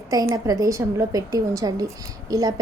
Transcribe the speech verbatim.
ఎత్తైన ప్రదేశంలో పెట్టి ఉంచండి. ఇలా